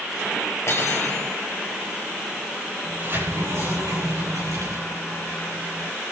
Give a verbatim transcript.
(no speech)